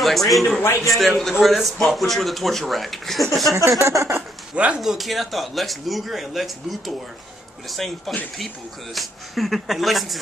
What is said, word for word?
Lex Random Luger. White guy. You stay after the credits, I'll put you in the torture rack. When I was a little kid, I thought Lex Luger and Lex Luthor were the same fucking people, because in Lexington